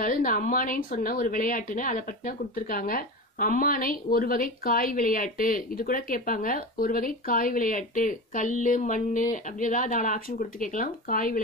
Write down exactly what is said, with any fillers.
அதாவது இந்த அம்மானைன்னு சொன்ன ஒரு விளையாட்டுன்னு அதை பத்தி தான் கொடுத்துருக்காங்க. அம்மானை ஒரு வகை காய் விளையாட்டு, இது கூட கேட்பாங்க. ஒரு வகை காய் விளையாட்டு, கல்லு மண்ணு அப்படி ஏதாவது ஆப்ஷன் கொடுத்து கேட்கலாம். காய் விளையாட்டு